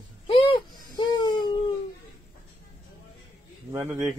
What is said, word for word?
मैंने देख